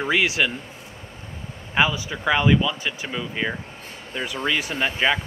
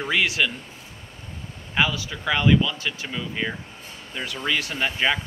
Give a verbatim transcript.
The reason Aleister Crowley wanted to move here, there's a reason that Jack